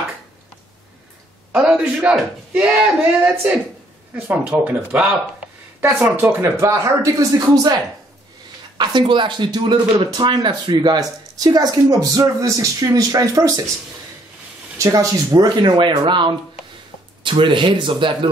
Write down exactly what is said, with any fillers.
I don't think she's got it. Yeah, man, that's it. That's what I'm talking about. That's what I'm talking about. How ridiculously cool is that? I think we'll actually do a little bit of a time lapse for you guys, so you guys can observe this extremely strange process. Check out, she's working her way around to where the head is of that little